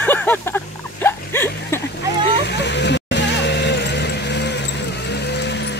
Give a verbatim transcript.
Ayo.